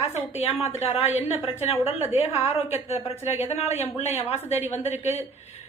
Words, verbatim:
காசை விட்டு ஏமாத்துட்டாரா, என்ன பிரச்சனை, உடல்ல தேக ஆரோக்கியத்தை பிரச்சனை, எதனால என் புள்ள என் வாச தேடி வந்திருக்கு,